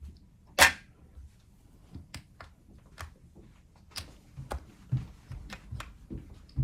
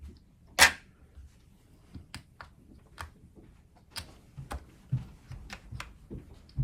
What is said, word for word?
(no speech)